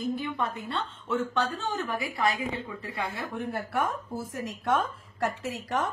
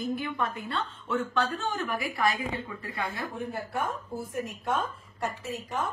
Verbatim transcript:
இங்கேயும் பாத்தீங்கன்னா ஒரு பதினோரு வகை காய்கறிகள் கொடுத்திருக்காங்க. முருங்கைக்காய், பூசணிக்காய், கத்திரிக்காய்,